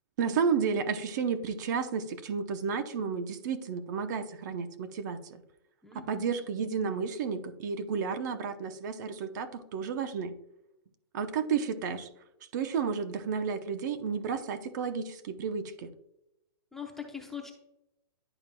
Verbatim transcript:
На самом деле ощущение причастности к чему-то значимому действительно помогает сохранять мотивацию. А М, поддержка единомышленников и регулярная обратная связь о результатах тоже важны. А вот как ты считаешь, что еще может вдохновлять людей не бросать экологические привычки? Ну, в таких случаях